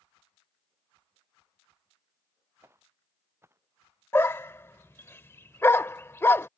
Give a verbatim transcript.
(no speech)